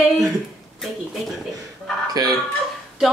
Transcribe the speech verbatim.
Take it, take it, take it. Okay.